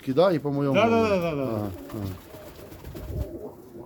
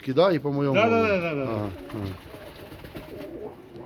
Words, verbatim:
Кидай по моєму. Так, так, так, так.